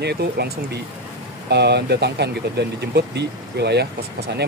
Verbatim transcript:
itu langsung didatangkan gitu dan dijemput di wilayah kos-kosannya